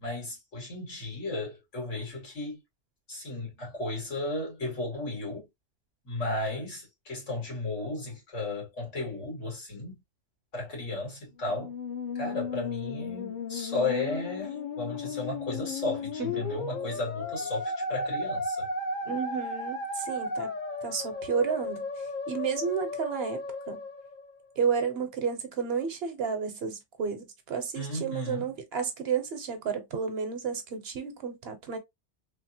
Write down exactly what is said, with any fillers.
Mas hoje em dia eu vejo que, sim, a coisa evoluiu, mas questão de música, conteúdo, assim, para criança e tal, cara, para mim só é, vamos dizer, uma coisa soft, entendeu? Uma coisa adulta soft para criança. Uhum, sim, tá, tá só piorando. E mesmo naquela época, eu era uma criança que eu não enxergava essas coisas. Tipo, eu assistia, mas eu Uhum, não vi. As crianças de agora, pelo menos as que eu tive contato, né?